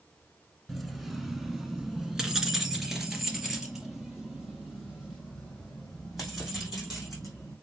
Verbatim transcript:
(no speech)